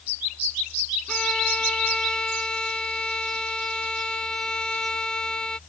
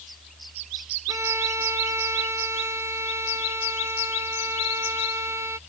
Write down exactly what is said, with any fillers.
(no speech)